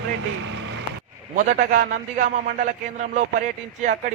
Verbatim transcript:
రెడ్డి మొదటగా నందిగామ మండల కేంద్రంలో పర్యటించి అక్కడి